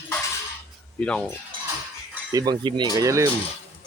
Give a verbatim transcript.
พี่น้องที่เบิ่งคลิปนี้ก็อย่าลืม